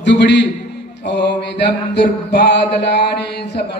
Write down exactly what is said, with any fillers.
दुबड़ी ओम इदं दुर्बादलानि